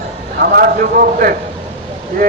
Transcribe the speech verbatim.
আমার যুবকদের